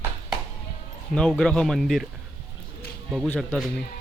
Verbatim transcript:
नवग्रह मंदिर बघू शकता तुम्ही.